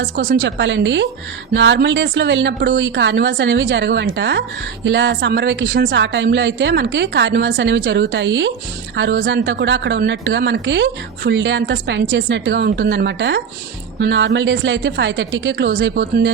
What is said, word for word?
కోసం చెప్పాలండి. నార్మల్ డేస్లో వెళ్ళినప్పుడు ఈ కార్నివాల్స్ అనేవి జరగవంట. ఇలా సమ్మర్ వెకేషన్స్ ఆ టైంలో అయితే మనకి కార్నివాల్స్ అనేవి జరుగుతాయి. ఆ రోజంతా కూడా అక్కడ ఉన్నట్టుగా మనకి ఫుల్ డే అంతా స్పెండ్ చేసినట్టుగా ఉంటుందన్నమాట. నార్మల్ డేస్లో అయితే ఫైవ్ థర్టీకే క్లోజ్ అయిపోతుంది